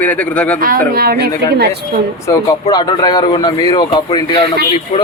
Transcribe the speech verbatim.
మీరైతే కృతజ్ఞతలు. ఎందుకంటే సో ఒకప్పుడు ఆటో డ్రైవర్ ఉన్న మీరు, ఒకప్పుడు ఇంటిగా ఉన్న మీరు, ఇప్పుడు